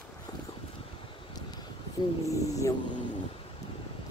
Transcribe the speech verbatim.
Diam.